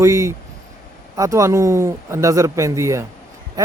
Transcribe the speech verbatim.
ਕੋਈ ਆ ਤੁਹਾਨੂੰ ਨਜ਼ਰ ਪੈਂਦੀ ਹੈ।